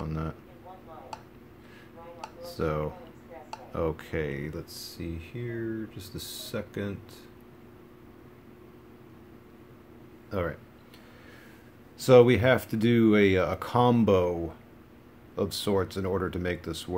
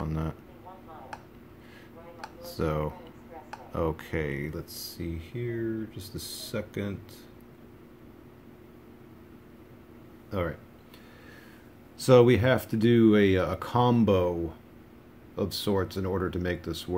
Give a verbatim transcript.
on that. So, okay, let's see here, just a second. All right. So we have to do a, a combo of sorts in order to make this work.